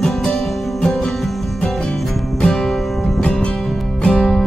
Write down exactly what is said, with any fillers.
(no speech)